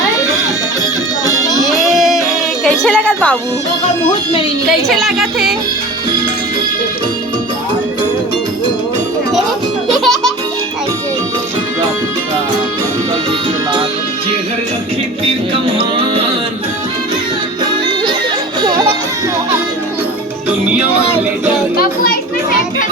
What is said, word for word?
ये कैसे लगा बाबू? कैसे लगा थे? दुनिया